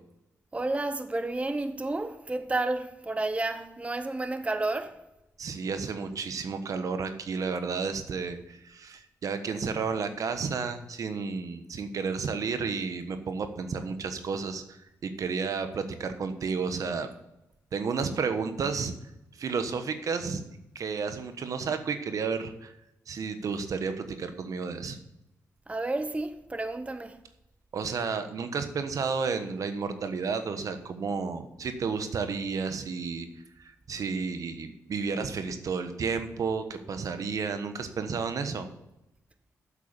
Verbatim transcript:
Hola, súper bien. ¿Y tú? ¿Qué tal por allá? ¿No es un buen de calor? Sí, hace muchísimo calor aquí, la verdad, este, ya aquí encerrado en la casa, sin, sin querer salir y me pongo a pensar muchas cosas y quería platicar contigo, o sea, tengo unas preguntas filosóficas que hace mucho no saco y quería ver si te gustaría platicar conmigo de eso. A ver, sí, pregúntame. O sea, ¿nunca has pensado en la inmortalidad? O sea, ¿cómo, si te gustaría, si, si vivieras feliz todo el tiempo, qué pasaría? ¿Nunca has pensado en eso?